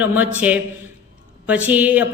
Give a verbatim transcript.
રમત છે. પછી